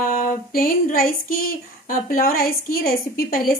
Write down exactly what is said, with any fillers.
plain rice की pulao rice की recipe पहले